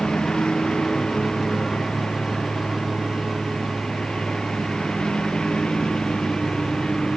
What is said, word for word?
(no speech)